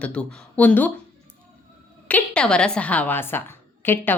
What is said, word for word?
ಒಂದು ಕೆಟ್ಟವರ ಸಹವಾಸ. ಕೆಟ್ಟ